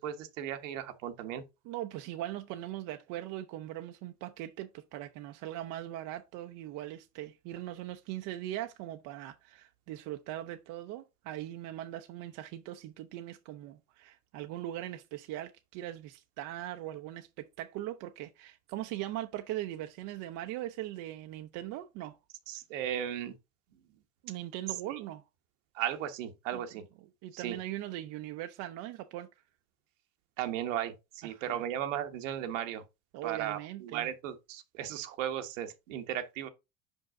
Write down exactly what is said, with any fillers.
después de este viaje ir a Japón también. No, pues igual nos ponemos de acuerdo y compramos un paquete, pues para que nos salga más barato. Igual este, irnos unos quince días como para disfrutar de todo. Ahí me mandas un mensajito si tú tienes como algún lugar en especial que quieras visitar o algún espectáculo, porque ¿cómo se llama el parque de diversiones de Mario? ¿Es el de Nintendo? No. Em, Nintendo World, sí, no. algo así, algo así. Y también Sí, hay uno de Universal, ¿no? En Japón. también lo hay, sí, pero Ajá, me llama más la atención el de Mario para jugar obviamente. estos, esos juegos es, interactivos.